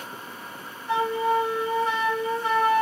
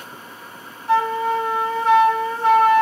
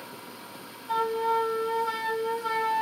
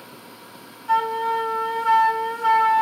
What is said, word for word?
(no speech)